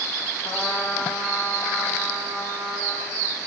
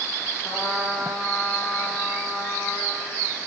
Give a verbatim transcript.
(no speech)